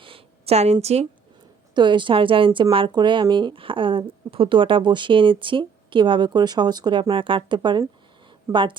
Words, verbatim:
চার ইঞ্চি। তো সাড়ে চার ইঞ্চি মার্ক করে আমি ফতুয়াটা বসিয়ে নিচ্ছি। কিভাবে করে সহজ করে আপনারা কাটতে পারেন। বাড়তি